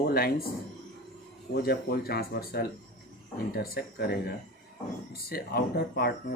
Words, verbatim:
दो लाइंस को जब कोई ट्रांसवर्सल इंटरसेक्ट करेगा, इससे आउटर पार्ट में